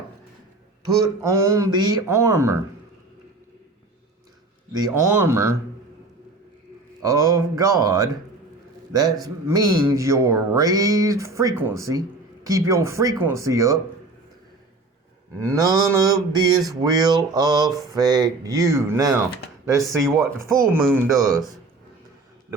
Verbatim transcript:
Put on the armor. The armor of God. That means your raised frequency. Keep your frequency up. None of this will affect you. Now, let's see what the full moon does.